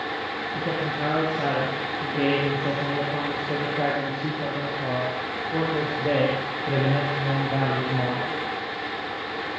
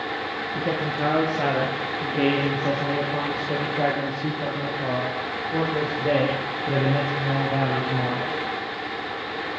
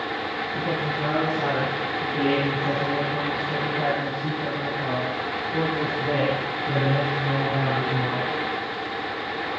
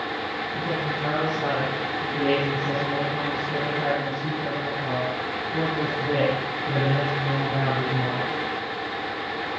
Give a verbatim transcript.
Different clouds are creating such electrons, such a type of supernova almost dead with a net known value now.